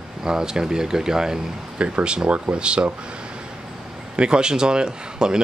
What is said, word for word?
uh, is going to be a good guy and great person to work with. So any questions on it, let me know.